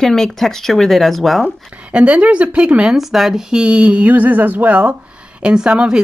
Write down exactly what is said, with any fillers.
can make texture with it as well. And then there's the pigments that he uses as well in some of his